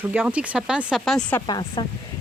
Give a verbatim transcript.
Je vous garantis que ça pince, ça pince, ça pince.